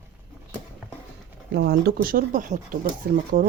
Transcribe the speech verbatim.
لو عندكم شوربه حطوا، بس المكرونه